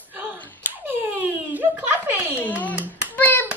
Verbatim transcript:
Kenny, you're clapping.